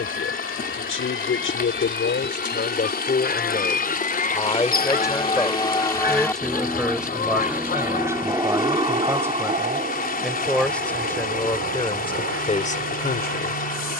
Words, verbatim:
The tube which ye have been raised turned by fool and knave. I had turned both. Here too occurs a mark of change in climate and consequently in forest and general appearance of the face of the country.